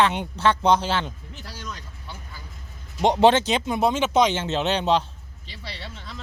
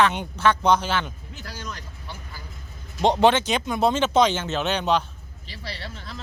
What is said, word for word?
ตังพักบ่ยันมีทั้งน้อยของทั้งบ่บ่ได้เก็บมันบ่มีแต่ปล่อยอย่างเดียวเลยบ่เก็บไปแล้วมัน